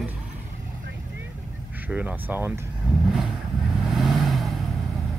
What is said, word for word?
Schöner Sound.